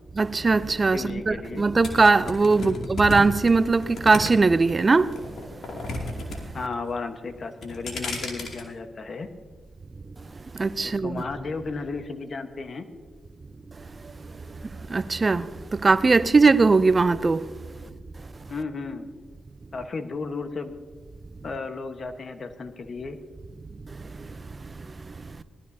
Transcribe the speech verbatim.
अच्छा अच्छा, संकर मतलब का वो वाराणसी मतलब कि काशी नगरी है ना? हाँ, वाराणसी काशी नगरी के नाम से भी जाना जाता है। अच्छा। इसको महादेव की नगरी से भी जानते हैं। अच्छा, तो काफ़ी अच्छी जगह होगी वहाँ तो। हम्म हम्म काफी दूर दूर से अ, लोग जाते हैं दर्शन के लिए।